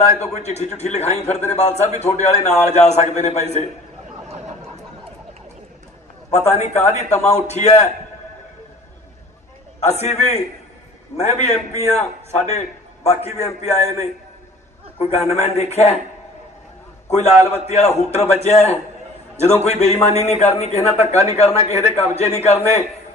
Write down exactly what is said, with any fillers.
तो कोई चिट्ठी चुट्ठी लिखाई फिरते ने बाल साहब भी थोड़े वाले नाल जा सकते ने पैसे पता नहीं काहदी तमा उठी है। असी भी मैं भी एम पी हाँ साडे बाकी भी एम पी आए ने कोई गनमैन देखा कोई लाल बत्ती वाला हूटर बचा है। जो कोई बेईमानी नहीं करनी किसी ने धक्का नहीं करना किसी के कब्जे नहीं करने